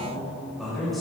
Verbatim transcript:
Bahrain